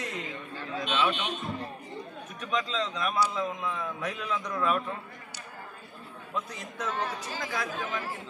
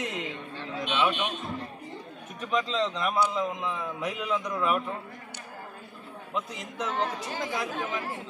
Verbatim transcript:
రావటం, చుట్టుపక్కల గ్రామాల్లో ఉన్న మహిళలందరూ రావటం, మొత్తం ఇంత ఒక చిన్న కార్యక్రమానికి